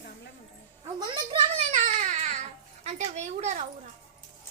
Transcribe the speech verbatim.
వంద గ్రాములేనా అంటే వెయ్యి కూడా రావురా